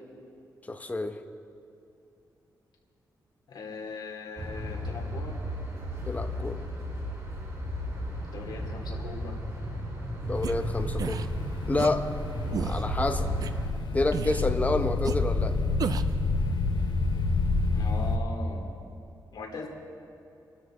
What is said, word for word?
شخصية. أه... بتلعب كورة؟ بيلعب كورة. دوريات خمسة كبرى. دوريات خمسة كبرى. لا، على حسب. تقدر تسأل الأول معتزل ولا لأ؟ اه معتزل.